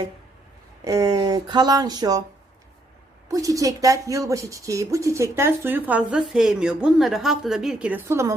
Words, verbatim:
e, kalanço. Bu çiçekler yılbaşı çiçeği. Bu çiçekler suyu fazla sevmiyor. Bunları haftada bir kere sulama